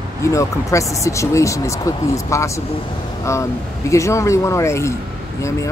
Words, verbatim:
you know, compress the situation as quickly as possible, um, because you don't really want all that heat. You know what I mean?